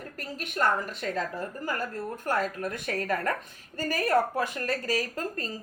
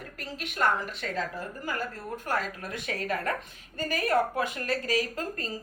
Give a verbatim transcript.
ഒരു pinkish lavender ഷെയ്ഡാട്ടോ. ഇത് നല്ല ബ്യൂട്ടിഫുൾ ആയിട്ടുള്ളൊരു ഷെയ്ഡാണ്. ഇതിൻ്റെ യോക്ക് പോർഷനിലെ ഗ്രേപ്പും പിങ്ക്